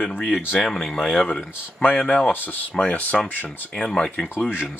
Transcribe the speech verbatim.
been re-examining my evidence, my analysis, my assumptions, and my conclusions